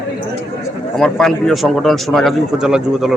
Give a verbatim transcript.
আমার প্রাণপ্রিয় সংগঠন সোনাগাজী উপজেলা যুবদল